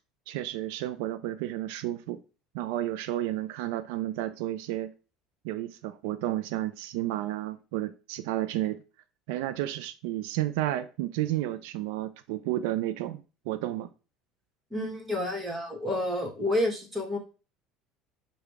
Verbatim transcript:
确实生活的会非常的舒服，然后有时候也能看到他们在做一些有意思的活动，像骑马呀或者其他的之类的。哎，那就是你现在你最近有什么徒步的那种活动吗？嗯，有啊有啊，我我也是周末